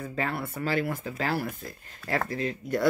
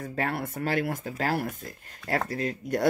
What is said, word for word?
balance. Somebody wants to balance it after the, the other